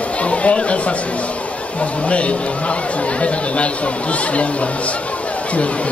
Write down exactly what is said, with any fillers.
So all emphasis must be made on how to better the lives of these young ones to educate.